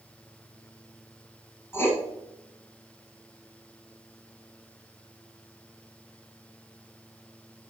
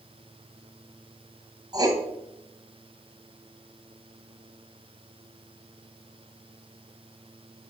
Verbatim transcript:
(no speech)